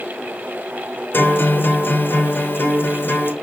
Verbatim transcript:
(no speech)